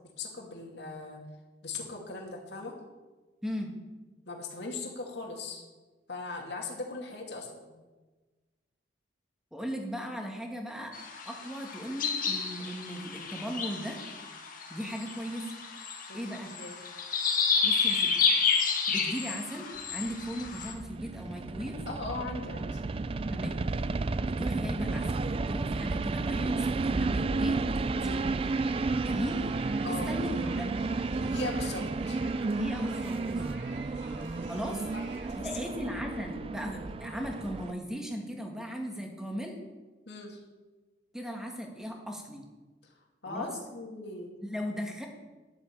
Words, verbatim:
مش بسكر بال بالسكر والكلام ده، فاهمه؟ امم ما بستخدمش سكر خالص، فالعسل ده كل حياتي اصلا. واقول لك بقى على حاجه بقى اقوى تقول لك ان إن التبلور ده دي حاجه كويسه. ايه بقى؟ ازاي؟ بصي يا ستي، بتجيبي عسل، عندك فرن كهرباء في البيت او مايكرويف؟ اه اه عندي عندي. تمام، بتروحي جايبه العسل وتحطيه في حاجه كده مليان سكر او ايه وتحطيه. جميل، تستني دقيقه بالظبط. دقيقه بالظبط. خلاص، لقيتي العسل بقى عمل كارملايزيشن كده وبقى عامل زي الكامل امم كده، العسل ايه؟ اصلي. خلاص، اصلي. لو دخلت